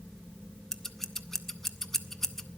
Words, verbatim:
(no speech)